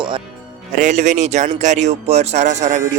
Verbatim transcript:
રેલવેની જાણકારી ઉપર સારા સારા વિડીયો